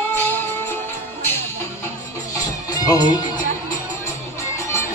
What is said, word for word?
Oh.